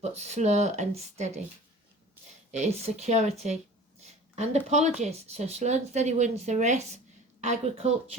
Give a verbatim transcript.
but slow and steady. It is security and apologies. So slow and steady wins the race. Agriculture